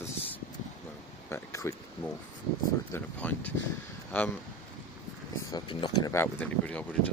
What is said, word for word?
Just well, about a quid more for, than a pint. Um, if I'd been knocking about with anybody, I would have